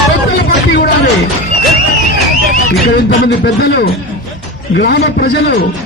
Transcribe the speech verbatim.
ఇక్కడ ఇంతమంది పెద్దలు, గ్రామ ప్రజలు